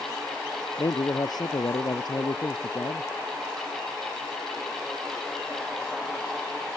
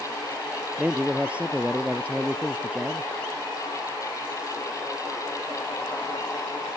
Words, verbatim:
Then to have separated by the time we finished the job.